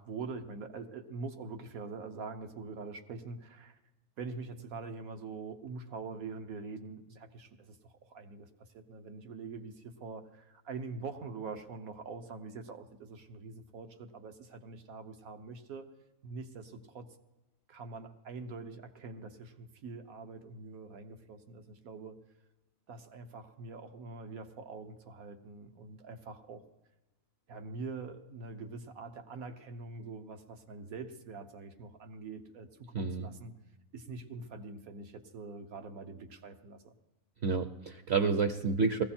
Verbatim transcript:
wurde. Ich meine, also, muss auch wirklich fair sagen, jetzt wo wir gerade sprechen, wenn ich mich jetzt gerade hier mal so umschaue, während wir reden, merke ich schon, es ist doch auch einiges passiert. Ne? Wenn ich überlege, wie es hier vor einigen Wochen sogar schon noch aussah, wie es jetzt aussieht, das ist schon ein Riesen-Fortschritt, aber es ist halt noch nicht da, wo ich es haben möchte. Nichtsdestotrotz kann man eindeutig erkennen, dass hier schon viel Arbeit und Mühe reingeflossen ist. Und ich glaube, das einfach mir auch immer mal wieder vor Augen zu halten und einfach auch ja, mir eine gewisse Art der Anerkennung, so was, was mein Selbstwert, sage ich mal, auch angeht, äh, zukommen mhm. zu lassen, ist nicht unverdient, wenn ich jetzt äh, gerade mal den Blick schweifen lasse. Ja, gerade wenn du sagst, den Blick schweifen